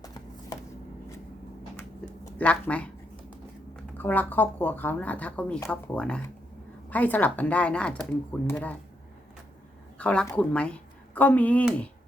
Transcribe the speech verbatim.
รักไหมเขารักครอบครัวเขานะถ้าเขามีครอบครัวนะไพ่สลับกันได้นะอาจจะเป็นคุณก็ได้เขารักคุณไหมก็มี